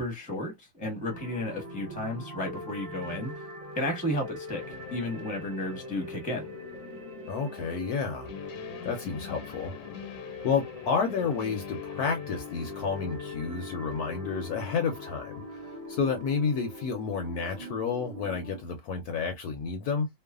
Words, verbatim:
short, and repeating it a few times right before you go in can actually help it stick, even whenever nerves do kick in. Okay, yeah, that seems helpful. Well, are there ways to practice these calming cues or reminders ahead of time so that maybe they feel more natural when I get to the point that I actually need them?